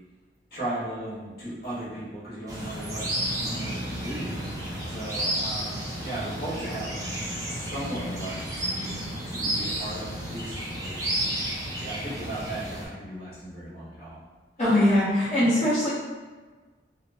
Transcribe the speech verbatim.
tribal to other people because you don't know what do you? So, uh, yeah, we hope to have somewhat of us to be a part of these. Yeah, I think without that, you're not going to be lasting very long at all. Oh, yeah, and especially